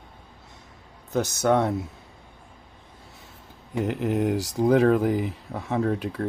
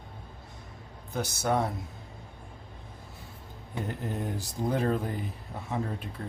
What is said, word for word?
the sun, it is literally a hundred degrees.